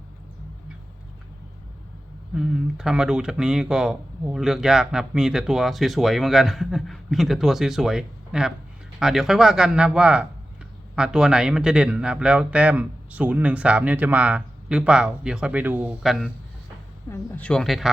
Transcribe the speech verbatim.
ถ้ามาดูจากนี้ก็โอ้เลือกยากนะครับมีแต่ตัวสวยๆเหมือนกัน มีแต่ตัวสวยๆนะครับอ่าเดี๋ยวค่อยว่ากันนะครับว่าอ่าตัวไหนมันจะเด่นนะครับแล้วแต้มศูนย์ หนึ่ง สามเนี่ยจะมาหรือเปล่าเดี๋ยวค่อยไปดูกันช่วงท้าย